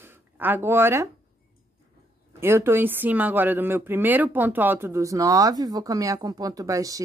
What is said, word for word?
Agora, eu tô em cima agora do meu primeiro ponto alto dos nove, vou caminhar com ponto baixíssimo.